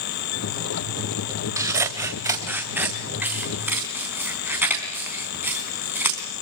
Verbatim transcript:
(no speech)